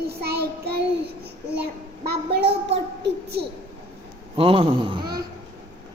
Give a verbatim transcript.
cycle bubble പൊട്ടിച്ച്